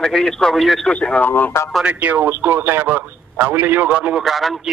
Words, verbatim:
यसको अब यसको तात्पर्य के हो उसको चाहिँ अब उसले यो गर्नुको कारण के